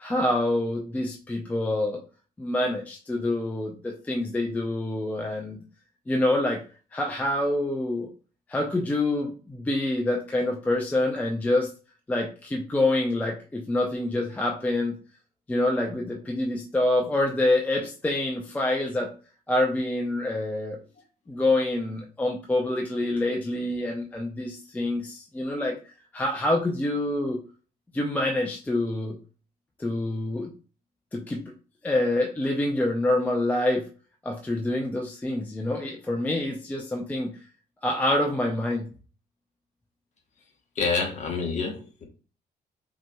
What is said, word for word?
how these people manage to do the things they do, and you know like ho- how how could you be that kind of person and just like keep going like if nothing just happened, you know, like with the P D D stuff or the Epstein files that are being uh, going on publicly lately, and and these things, you know, like how, how could you you manage to to to keep uh, living your normal life after doing those things, you know? It, for me it's just something uh, out of my mind. Yeah, I mean, yeah,